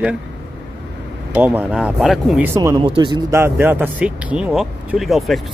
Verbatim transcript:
Ó, mano, ah, para com isso, mano. O motorzinho da, dela tá sequinho, ó. Deixa eu ligar o flash pra